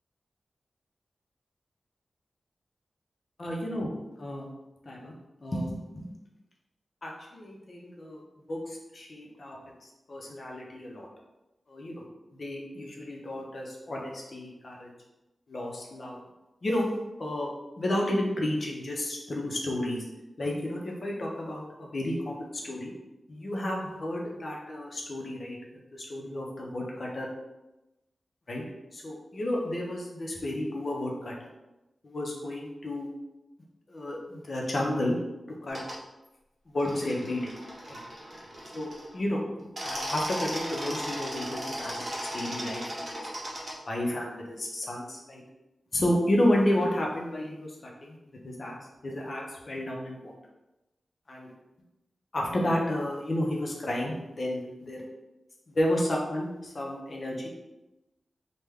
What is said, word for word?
Uh, you know, uh, Taiba, uh, actually, I think uh, books shaped our pers- personality a lot. Uh, you know, they usually taught us honesty, courage, loss, love. You know, uh, without even preaching, just through stories. Like, you know, if I talk about a very common story, you have heard that uh, story, right? The story of the woodcutter, right? So, you know, there was this very poor woodcutter who was going to uh, the jungle to cut woods every day. So, you know, after cutting the woods, he was able to manage his daily life with his wife and with his sons, right? So, you know, one day what happened while he was cutting with his axe, his axe fell down in water. And after that, uh, you know, he was crying. Then there, there was someone, some energy.